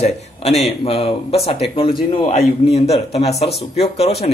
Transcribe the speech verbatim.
જાય અને બસ આ ટેકનોલોજીનો આ યુગની અંદર તમે આ સરસ ઉપયોગ કરો છો ને